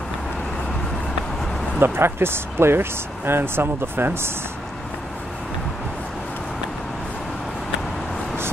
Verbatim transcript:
the practice players and some of the fans.